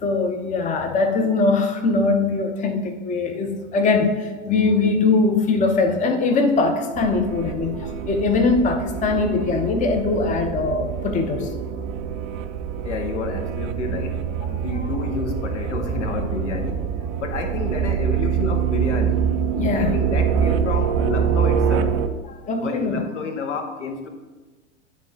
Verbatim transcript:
So yeah, that is not not the authentic way. Is again, we we do feel offense, and even Pakistani food. I mean, e- even in Pakistani biryani, they do add uh, potatoes. Yeah, you are absolutely right. We do use potatoes in our biryani. But I think that an evolution of biryani, I Yeah. think that came from Lucknow itself. When Okay. Lucknowi Nawab came to